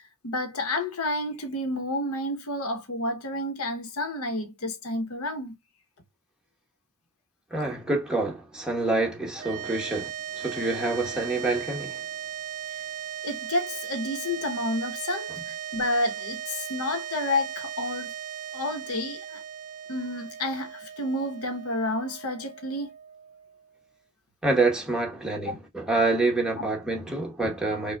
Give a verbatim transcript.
But I'm trying to be more mindful of watering and sunlight this time around. Ah, good call. Sunlight is so crucial. So, do you have a sunny balcony? It gets a decent amount of sun, but it's not direct all all day. Mm, I have to move them around strategically. Ah, that's smart planning. I live in apartment too, but uh, my